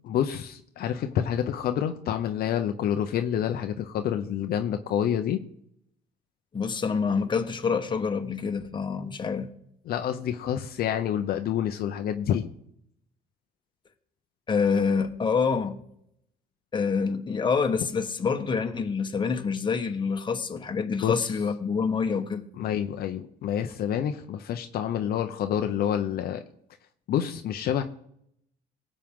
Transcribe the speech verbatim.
بص، عارف انت الحاجات الخضراء، طعم اللي هي الكلوروفيل ده، الحاجات الخضراء الجامدة القوية دي. بص انا ما ما اكلتش ورق شجر قبل كده فمش عارف. لا، قصدي خس يعني، والبقدونس والحاجات دي. اه اه اه آه، بس بس برضو يعني السبانخ مش زي الخس والحاجات دي. الخس بص، بيبقى جواه ميه وكده. ما ايوه ايوه، ما هي السبانخ ما فيهاش طعم اللي هو الخضار اللي هو ال- بص، مش شبه